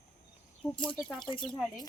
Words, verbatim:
खूप मोठं चाफ्याचं झाड आहे.